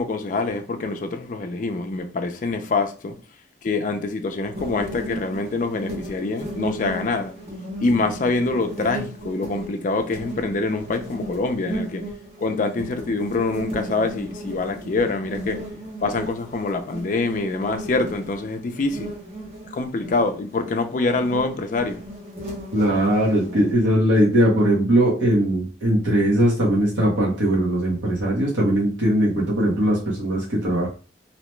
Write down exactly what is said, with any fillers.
como concejales es porque nosotros los elegimos y me parece nefasto que ante situaciones como esta que realmente nos beneficiarían no se haga nada. Y más sabiendo lo trágico y lo complicado que es emprender en un país como Colombia, en el que con tanta incertidumbre uno nunca sabe si, si va a la quiebra. Mira que pasan cosas como la pandemia y demás, ¿cierto? Entonces es difícil, es complicado. ¿Y por qué no apoyar al nuevo empresario? Claro, es que esa es la idea. Por ejemplo, en, entre esas también está aparte, bueno, los empresarios también tienen en cuenta, por ejemplo, las personas que trabajan